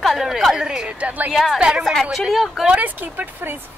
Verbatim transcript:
color it, color it and like yeah, experiment actually with it. A good or is keep it freeze